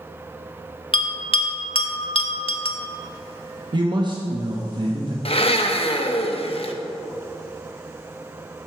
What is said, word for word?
You must know then